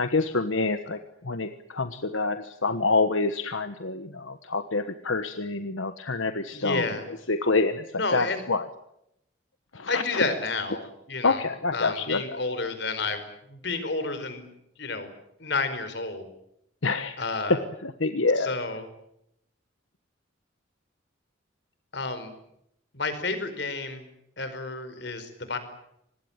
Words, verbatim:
I guess for me, it's like when it comes to that, it's I'm always trying to, you know, talk to every person, you know, turn every stone Yeah. basically, and it's like No, that's and what I do that now, you know, Okay, I got um, you, I being got older than I being older than, you know, nine years old. Uh, Yeah. so um, my favorite game ever is the Bi